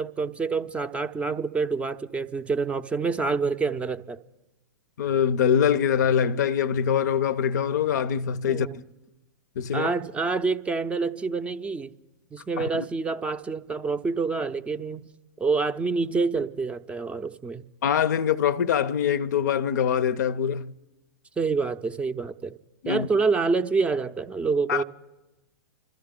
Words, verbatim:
कम से कम सात आठ लाख रुपए डुबा चुके हैं फ्यूचर एंड ऑप्शन में साल भर के अंदर अंदर। दलदल की तरह लगता है कि अब रिकवर होगा अब रिकवर होगा, आदमी फंसते ही चलते किसी ने। आज आज एक कैंडल अच्छी बनेगी जिसमें मेरा सीधा पांच लाख का प्रॉफिट होगा, लेकिन वो आदमी नीचे ही चलते जाता है और उसमें पांच दिन का प्रॉफिट आदमी एक दो बार में गवा देता है पूरा। सही बात है, सही बात है यार, थोड़ा लालच भी आ जाता है ना लोगों को।